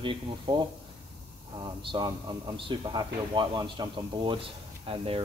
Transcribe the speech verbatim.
vehicle before, um, so I'm, I'm, I'm super happy that White Line's jumped on board and they're